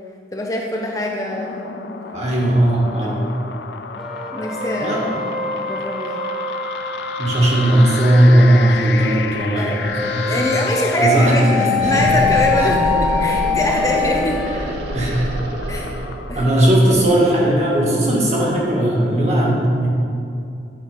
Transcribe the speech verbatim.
تبقى شايف كل حاجة. ايوه اه اه. نفسي لا أجرب يعني. مش عشان الانسان ولا عشان كمان تروحي او كده يعني آه، ماشي، حاجة بس شبه كده، بس أنا عايزة أركب ولا دي أهدافي. انا شفت الصور اللي حواليها وخصوصا السماء هناك بتبقى لونها